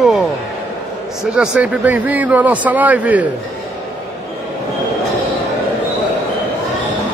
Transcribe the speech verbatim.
Seja sempre bem-vindo à nossa live.